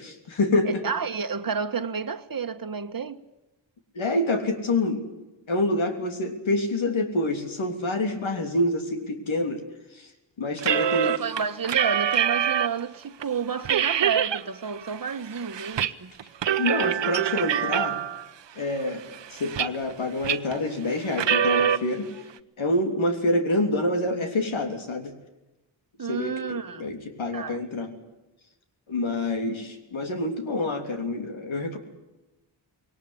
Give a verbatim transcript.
É- Ah, e o karaokê no meio da feira também tem? É, então, porque são, é um lugar que você pesquisa depois. São vários barzinhos assim pequenos, mas também Eu tô tem. imaginando, eu tô imaginando, tipo, uma feira aberta, então são, são barzinhos, isso. Não, mas pra te entrar, é, você paga, paga uma entrada de dez reais pra entrar na feira. É um- uma feira grandona, mas é, é fechada, sabe? Você meio que, Hum, que paga pra tá. entrar. Mas, mas é muito bom lá, cara. Eu, recom-